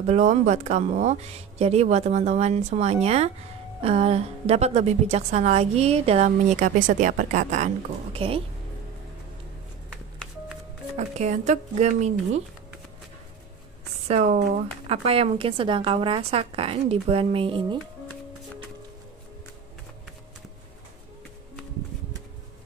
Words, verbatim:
belum buat kamu. Jadi buat teman-teman semuanya, uh, dapat lebih bijaksana lagi dalam menyikapi setiap perkataanku, oke? Okay? Oke, okay, untuk Gemini, so apa yang mungkin sedang kamu rasakan di bulan Mei ini?